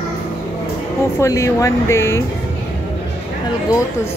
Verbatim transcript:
Hopefully one day I'll go to